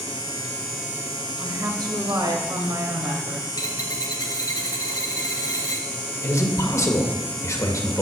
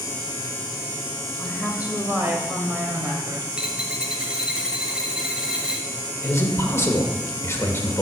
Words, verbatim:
I have to rely upon my own efforts. It is impossible, exclaims Napoleon.